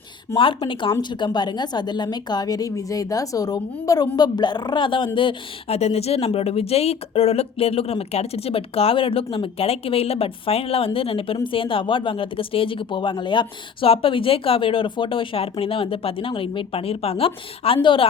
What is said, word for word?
Mark பண்ணி காமிச்சிருக்கேன் பாருங்கள். ஸோ அது எல்லாமே காவேரி விஜய் தான். ஸோ ரொம்ப ரொம்ப பிளர்ராக தான் வந்து அது இருந்துச்சு. நம்மளோட விஜயோட லுக் கிளியர் லுக் நமக்கு கிடச்சிருச்சு. பட் காவேரியோட லுக் நமக்கு கிடைக்கவே இல்லை. பட் ஃபைனலாக வந்து ரெண்டு பேரும் சேர்ந்து அவார்ட் வாங்குறதுக்கு ஸ்டேஜுக்கு போவாங்க இல்லையா. ஸோ அப்போ விஜய் காவேரியோட ஒரு ஃபோட்டோவை ஷேர் பண்ணி தான் வந்து பார்த்தீங்கன்னா அவங்க இன்வைட் பண்ணியிருப்பாங்க. அந்த ஒரு